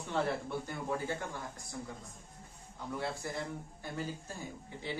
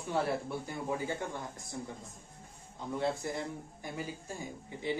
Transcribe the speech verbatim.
आ जाए तो बोलते हैं बॉडी क्या कर रहा है, एस एम कर रहा है। हम लोग ऐप से एम एम ए लिखते हैं, फिर